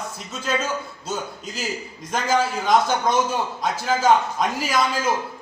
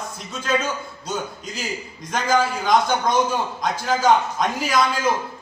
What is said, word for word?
సిగ్గుచేటు. ఇది నిజంగా ఈ రాష్ట్ర ప్రభుత్వం వచ్చినాక అన్ని హామీలు